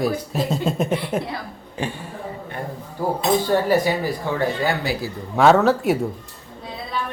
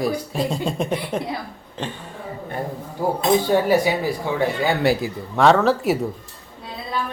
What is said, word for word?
તું ખુશ છો એટલે સેન્ડવિચ ખવડાય છે એમ મેં કીધું, મારું નથી કીધું.